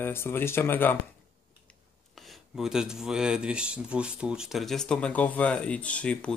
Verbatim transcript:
sto dwadzieścia mega. Były też dwieście czterdzieści megowe i trzy i pół